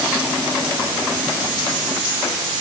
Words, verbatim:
(no speech)